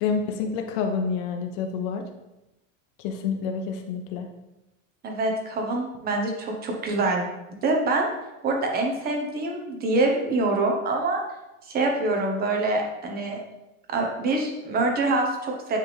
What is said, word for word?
Benim kesinlikle Kavun yani cadılar. Kesinlikle ve kesinlikle. Evet, Kavun bence çok çok güzeldi. Ben burada en sevdiğim diyemiyorum ama şey yapıyorum böyle hani a- bir Murder House çok sev